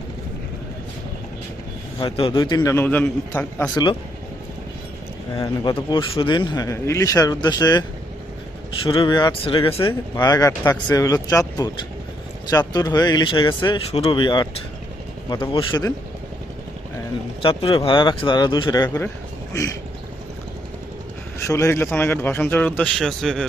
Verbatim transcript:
হয়তো দুই তিনটা নৌযান আসছিল। গত পরশু দিন ইলিশার উদ্দেশ্যে সুরভিহাট ছেড়ে গেছে, ভায়াঘাট থাকছে হলো চাঁদপুর, চাঁদপুর হয়ে ইলিশ হয়ে গেছে সুরভিহাট গত পরশু দিন। চাঁদপুরে ভাড়া রাখছে তারা দুশো টাকা করে। ষোলহিলা থানাঘাট ভাসানচরের উদ্দেশ্যে আছে